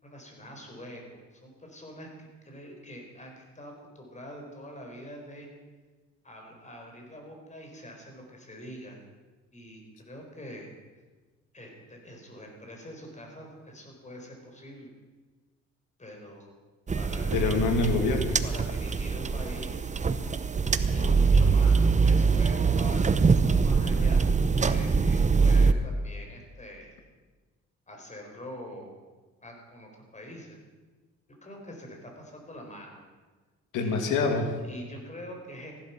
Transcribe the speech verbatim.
relacionadas a su ego. Son personas que, cree, que han estado acostumbradas de toda la vida de ab- a abrir la boca y se hace lo que se diga. Y creo que este, en sus empresas, en sus casas, eso puede ser posible, pero para, Pero no en el gobierno. para dirigir un país es mucho más, puede mucho más allá. Eh, puede también este, hacerlo a- con otros países. Yo creo que se le está pasando la mano. Y, Demasiado. y yo creo que es